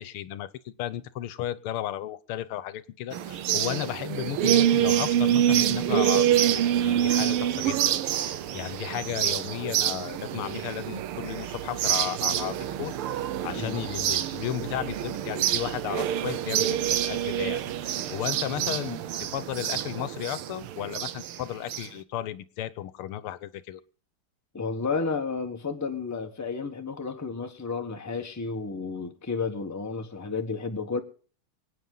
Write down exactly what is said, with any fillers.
ماشي، انما فكره بقى ان انت كل شويه تجرب عربيه مختلفه وحاجات من كده. هو انا بحب ممكن مثلا لو هفطر مثلا ممكن اكل على العربيه، دي حاجه تحفه جدا. يعني دي حاجه يوميه انا لازم اعملها، لازم كل يوم الصبح افطر على على عربيه فول عشان ال- اليوم بتاعي بيتظبط. يعني في واحد اعرفه كويس بيعمل الاكل ده يعني. هو انت مثلا تفضل الاكل المصري اكتر ولا مثلا تفضل الاكل الايطالي، بيتزات ومكرونات وحاجات زي كده؟ والله انا بفضل في ايام بحب اكل اكل مصر اللي هو المحاشي والكبد والقوانص والحاجات دي بحب اكل.